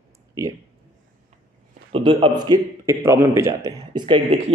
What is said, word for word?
ये तो अब इसकी एक प्रॉब्लम पे जाते हैं। इसका एक देखिए